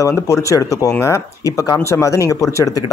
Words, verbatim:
வந்து பொரிச்சு எடுத்துக்கோங்க. இப்போ காமிச்ச மாதிரி நீங்கள் பொரிச்சு எடுத்துக்கிட்டா